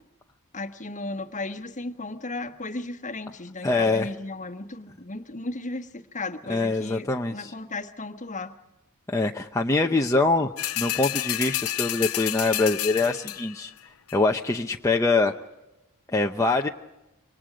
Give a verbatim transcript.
aqui no, no país você encontra coisas diferentes, né? Em cada É, região. É muito, muito, muito diversificado, coisa é, que não exatamente. acontece tanto lá. É, a minha visão, meu ponto de vista sobre a culinária brasileira é a seguinte: eu acho que a gente pega é, várias